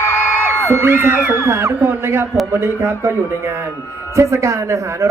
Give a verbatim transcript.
สวัสดีชาวสงขลาทุกคนนะครับผมวันนี้ครับก็อยู่ในงานเทศกาลอาหาร